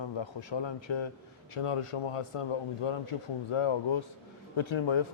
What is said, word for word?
و خوشحالم که کنار شما هستم و امیدوارم که پانزده آگوست بتونیم با یه